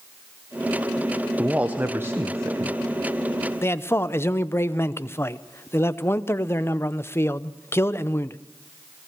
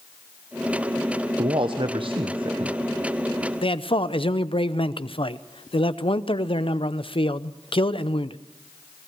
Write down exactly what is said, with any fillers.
The walls never seemed threatening. They had fought as only brave men can fight. They left one-third of their number on the field, killed and wounded.